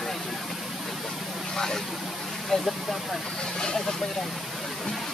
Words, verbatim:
Ezek zaten. Ezek bayram.